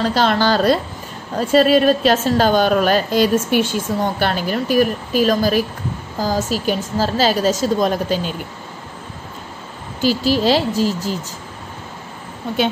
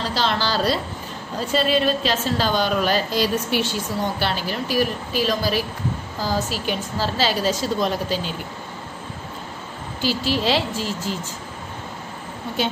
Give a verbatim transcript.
കാണാറ്. ചെറിയൊരു വ്യത്യാസം ഉണ്ടാവാറുള്ള ഏത് സ്പീഷീസ് നോക്കുകയാണെങ്കിലും ടീ ടീലോമെറിക് സീക്വൻസ് എന്ന് പറയുന്നത് ഏകദേശം ഇതുപോലൊക്കെ തന്നെ ആയിരിക്കും. T T A G G G. Okay.